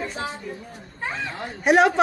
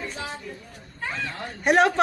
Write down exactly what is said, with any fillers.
Hello po.